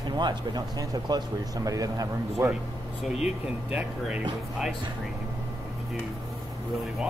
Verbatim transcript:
And watch, but don't stand so close where somebody doesn't have room to work. So you can decorate with ice cream if you really want.